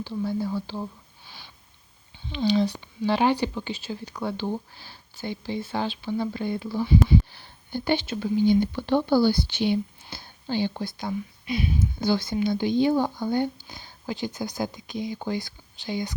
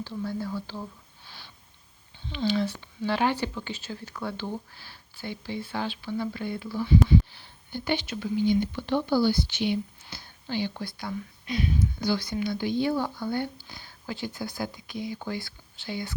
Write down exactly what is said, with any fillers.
в мене готово. Наразі поки що відкладу цей пейзаж, бо набридло. Не те, щоб мені не подобалось, чи ну, якось там зовсім надоїло, але хочеться все-таки якоїсь вже